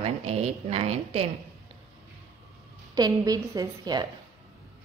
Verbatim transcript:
seven, eight, nine, ten. ten beads is here.